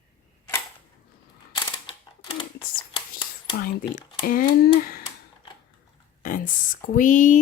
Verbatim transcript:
Let's find the N and squeeze.